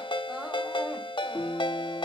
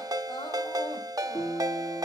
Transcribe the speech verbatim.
(no speech)